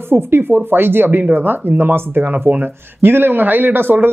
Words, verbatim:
Fifty four five G அப்படின்றது தான் இந்த மாசத்துக்கான ஃபோன். இதுல இவங்க ஹைலைட்டா சொல்றது